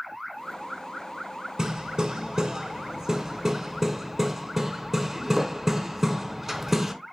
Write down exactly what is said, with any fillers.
(no speech)